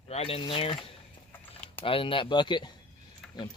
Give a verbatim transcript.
right in there, right in that bucket, and